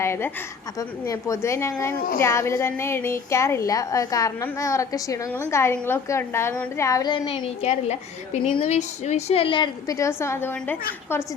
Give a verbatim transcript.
ആയത്. അപ്പം പൊതുവെ ഞങ്ങൾ രാവിലെ തന്നെ എണീക്കാറില്ല, കാരണം ഉറക്ക ക്ഷീണങ്ങളും കാര്യങ്ങളൊക്കെ ഉണ്ടാകുന്നതുകൊണ്ട് രാവിലെ തന്നെ എണീക്കാറില്ല. പിന്നെ ഇന്ന് വിഷു വിഷു അല്ല പിറ്റേ ദിവസം, അതുകൊണ്ട് കുറച്ച്